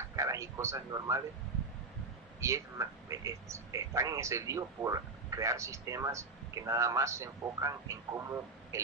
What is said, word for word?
máscaras y cosas normales, y es, es, están en ese lío por crear sistemas que nada más se enfocan en cómo el